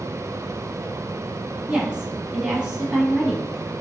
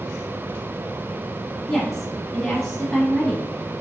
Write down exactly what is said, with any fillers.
Yes, it asks if I'm ready.